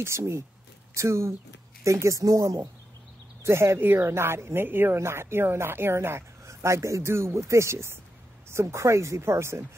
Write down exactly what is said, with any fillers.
teach me to think it's normal to have ear or not, and ear or not, ear or not, ear or not, like they do with fishes. Some crazy person.